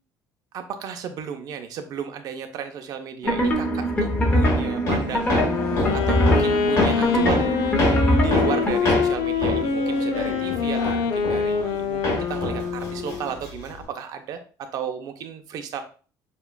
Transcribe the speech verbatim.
Apakah sebelumnya nih, sebelum adanya tren sosial media ini Kakak tuh punya pandangan atau mungkin punya acuan di luar dari sosial media ini? Mungkin bisa dari T V atau mungkin dari mungkin kita melihat artis lokal atau gimana, apakah ada? Atau mungkin freestyle?